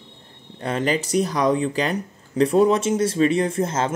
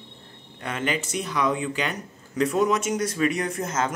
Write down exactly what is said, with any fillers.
Uh, let's see how you can. Before watching this video, if you have